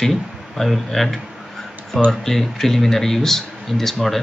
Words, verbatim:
I will add for pre preliminary use in this model.